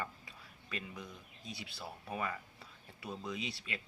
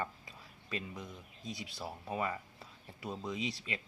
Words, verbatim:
เป็นเบอร์ยี่สิบสองเพราะว่าตัวเบอร์ยี่สิบเอ็ด